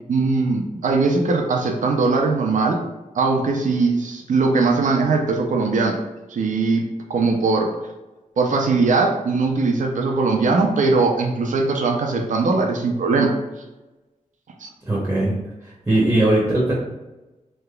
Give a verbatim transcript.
Mm, hay veces que aceptan dólares normal, aunque sí lo que más se maneja es el peso colombiano. Sí, como por, por facilidad uno utiliza el peso colombiano, pero incluso hay personas que aceptan dólares sin problema. Ok. Y, y ahorita el